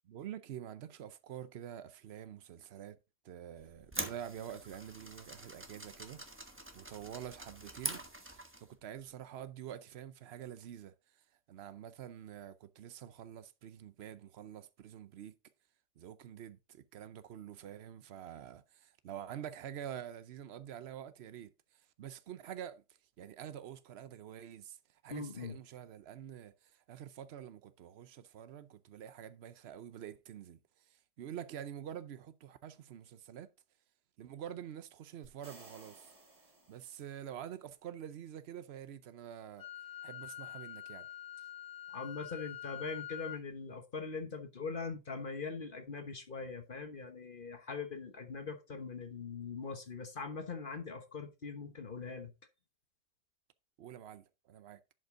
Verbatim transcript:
بقول لك ايه، ما عندكش افكار كده؟ افلام، مسلسلات، آه، تضيع بيها وقت الايام دي واخد اجازه كده مطوله حبتين. فكنت عايز بصراحه اقضي وقتي فاهم في حاجه لذيذه. انا عامه آه، كنت لسه مخلص بريكنج باد، مخلص بريزون بريك، ذا ووكينج ديد، الكلام ده كله فاهم. فلو عندك حاجه لذيذه نقضي عليها وقت يا ريت، بس تكون حاجه يعني اخده اوسكار، اخده جوائز، حاجه تستحق امم المشاهده. لان اخر فتره لما كنت بخش اتفرج كنت بلاقي حاجات بايخه قوي بدات تنزل. بيقول لك يعني مجرد بيحطوا حشو في المسلسلات لمجرد ان الناس تخش تتفرج وخلاص. بس لو عندك افكار لذيذه كده فيا ريت، انا احب اسمعها منك يعني. عم مثلا انت باين كده من الافكار اللي انت بتقولها، انت ميال للاجنبي شويه، فاهم؟ يعني حابب الاجنبي اكتر من المصري. بس عامه انا عندي افكار كتير ممكن اقولها لك. قول يا معلم انا معاك.